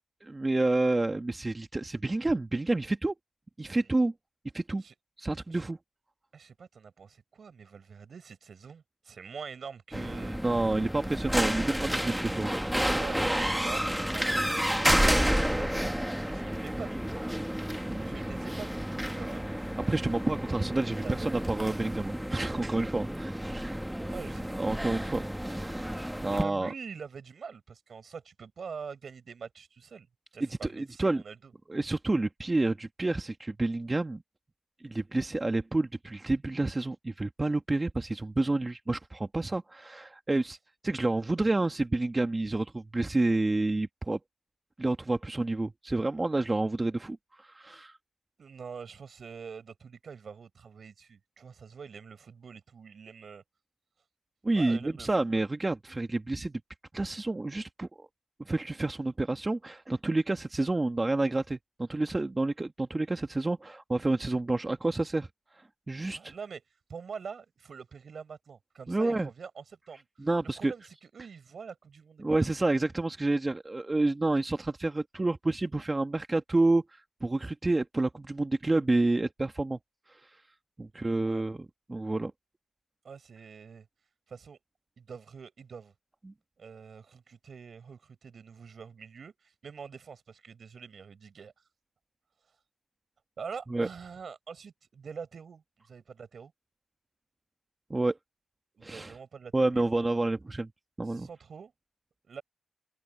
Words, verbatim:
Mais, euh, mais c'est litté- c'est Bellingham. Bellingham, il fait tout. Il fait tout. Il fait tout. Je C'est un truc de fou. je sais pas, t'en as pensé quoi, mais Valverde cette saison, c'est moins énorme que. Non, il est pas impressionnant. Il est même pas impressionnant. Je les mets pas mis au joueur. Je ne les ai pas mis au joueur. Après, je te mens pas, contre Arsenal, j'ai vu personne à part euh, Bellingham. Encore une fois. Ouais, je sais pas. Encore une fois. Même Ah. lui, il avait du mal, parce qu'en soi, tu peux pas gagner des matchs tout seul. Ça, Et c'est pas dis-toi, et Messi dis-toi, ou le- Ronaldo. et surtout, le pire du pire, c'est que Bellingham, il est blessé à l'épaule depuis le début de la saison. Ils veulent pas l'opérer parce qu'ils ont besoin de lui. Moi, je comprends pas ça. Eh, c- tu sais que je leur en voudrais, hein, si Bellingham, il se retrouve blessé et il pourra, il retrouvera plus son niveau. C'est vraiment là, je leur en voudrais de fou. Non, je pense que dans tous les cas, il va retravailler dessus. Tu vois, ça se voit, il aime le football et tout. Il aime. euh, Ouais, Oui, il aime même le ça, foot. mais regarde, frère, il est blessé depuis toute la saison. Juste pour, faites-lui faire son opération. Dans tous les cas, cette saison, on n'a rien à gratter. Dans tous les, sa- dans les, cas- dans tous les cas, cette saison, on va faire une saison blanche. À quoi ça sert? Ouais, Juste. non, mais pour moi, là, il faut l'opérer là maintenant. Comme Ouais, ça, il ouais. revient en septembre. Non, Le parce que problème, c'est que eux, ils voient la Coupe du Monde est pas ouais, c'est loin. ça, exactement ce que j'allais dire. Euh, euh, non, ils sont en train de faire tout leur possible pour faire un mercato, pour recruter pour la Coupe du Monde des clubs et être performant. Donc, Ouais, euh, donc voilà. ouais, c'est. De toute façon, ils doivent, re- ils doivent euh, recruter, recruter de nouveaux joueurs au milieu, même en défense, parce que désolé, mais Rudiger. Voilà. Ouais, Ensuite, des latéraux. Vous avez pas de latéraux? ouais, Vous avez vraiment pas de ouais, latéraux. mais Il on va en faut avoir l'année prochaine, normalement. centraux.